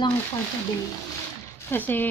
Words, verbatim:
lang for today kasi